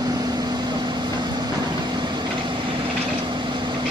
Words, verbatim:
(no speech)